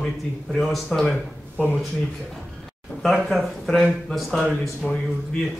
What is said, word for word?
biti preostale pomoćnike. Takav trend nastavili smo i u dvije